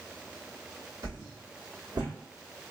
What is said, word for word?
(no speech)